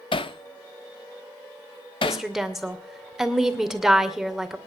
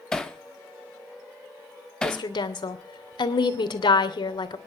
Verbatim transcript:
Mister Denzel, and leave me to die here like a